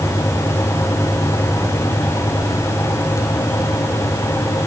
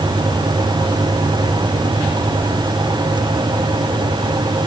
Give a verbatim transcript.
(no speech)